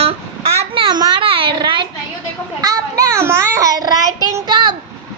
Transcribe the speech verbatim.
आपने हमारा hand right आपने हमारे हैंड राइटिंग का